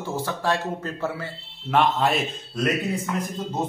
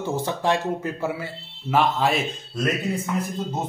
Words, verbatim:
तो हो सकता है कि वो पेपर में ना आए, लेकिन इसमें से जो दो